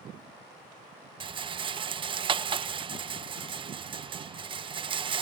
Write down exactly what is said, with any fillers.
(no speech)